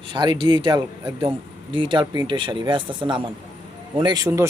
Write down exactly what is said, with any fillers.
sari digital, একদম digital প্রিন্টের শাড়ি, ব্যস্ত আছে নামান, অনেক সুন্দর